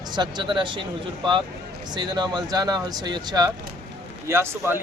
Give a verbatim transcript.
সাজ্জাদান আসিন হুজুর পাক সৈয়দনা মাওলানা হযরত সৈয়দ শাহ ইয়াসুফ আলী